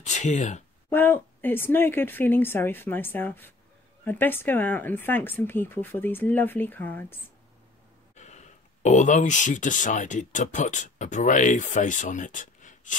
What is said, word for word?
tear. Well, it's no good feeling sorry for myself. I'd best go out and thank some people for these lovely cards. Although she decided to put a brave face on it,